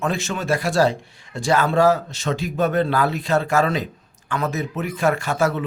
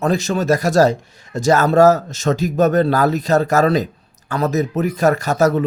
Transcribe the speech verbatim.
অনেক সময় দেখা যায় যে আমরা সঠিকভাবে না লেখার কারণে আমাদের পরীক্ষার খাতাগুলো